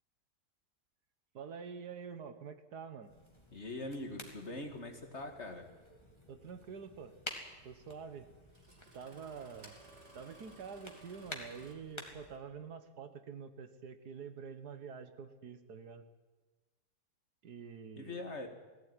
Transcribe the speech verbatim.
Fala aí, e aí, irmão, como é que tá, mano? E aí, amigo, tudo bem? Como é que você tá, cara? Tô tranquilo, pô. Tô suave. Tava, tava aqui em casa aqui, mano. Aí, pô, tava vendo umas fotos aqui no meu P C aqui e lembrei de uma viagem que eu fiz, tá ligado? Que E, viagem?